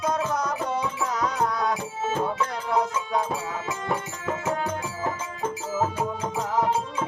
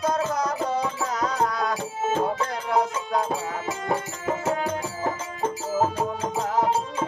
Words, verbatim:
করবাবো না হবে রাস্তা